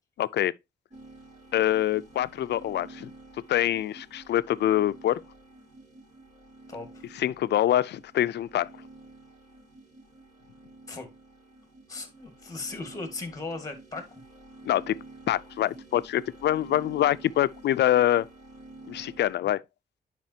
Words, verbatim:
Ok. Uh, quatro dólares. Tu tens costeleta de porco. Top. E cinco dólares tu tens um taco. Fogo. O outro cinco dólares é taco? Não, tipo tacos, vai. Tu podes, tipo, vamos, vamos mudar aqui para comida mexicana, vai.